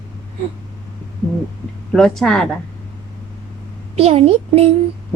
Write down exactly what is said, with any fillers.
รสชาติอ่ะเปรี้ยวนิดนึง